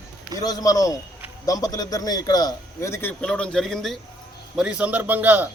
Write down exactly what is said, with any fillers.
ఈరోజు మనం దంపతులిద్దరిని ఇక్కడ వేదికకి పిలవడం జరిగింది. మరి ఈ సందర్భంగా